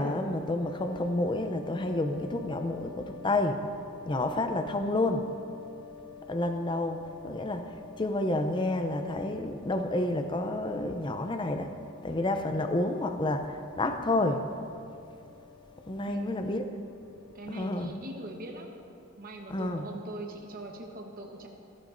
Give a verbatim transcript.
Mà tôi mà không thông mũi là tôi hay dùng cái thuốc nhỏ mũi của thuốc Tây, nhỏ phát là thông luôn. Lần đầu, nghĩa là chưa bao giờ nghe là thấy đông y là có nhỏ cái này đó. Tại vì đa phần là uống hoặc là đắp thôi. Hôm nay mới là biết. Cái này thì ít người biết lắm. May mà tôi, tôi chị cho chứ không tôi cũng chẳng